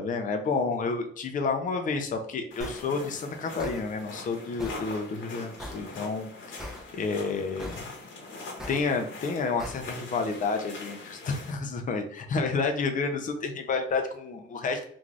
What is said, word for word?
Tá vendo? É bom, eu tive lá uma vez só, porque eu sou de Santa Catarina, né? Não sou do, do, do Rio Grande do Sul. Então, é, tem, tem uma certa rivalidade ali entre os dois. Na verdade, o Rio Grande do Sul tem rivalidade com o resto